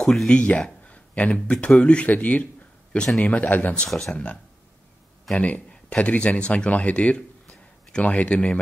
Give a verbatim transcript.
Kulliyə, yəni bütövlüklə deyir, görsən neymət əldən çıxır səndən. Yəni, tədricən insan günah edir, günah edir, neymət